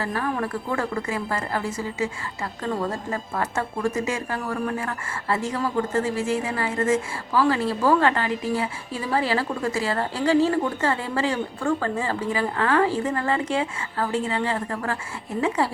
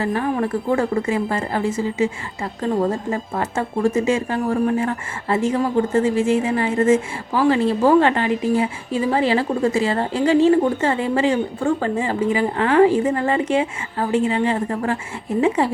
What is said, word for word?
நான் உனக்கு கூட கொடுக்குறேன் பாரு அப்படி சொல்லிட்டு டக்குன்னு உதட்டில் பார்த்தா கொடுத்துட்டே இருக்காங்க ஒரு மணி நேரம். அதிகமாக கொடுத்தது விஜய் தானே ஆயிடுது. போங்க நீங்கள் போங்காட்டம் ஆடிட்டீங்க, இது மாதிரி எனக்கு கொடுக்க தெரியாதா, எங்கே நீனு கொடுத்து அதே மாதிரி ப்ரூவ் பண்ணு அப்படிங்கிறாங்க. ஆ இது நல்லா இருக்கே அப்படிங்கிறாங்க. அதுக்கப்புறம் என்னக்கா